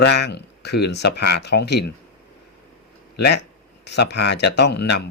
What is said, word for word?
ร่างคืนสภาท้องถิ่นและสภาจะต้องนำ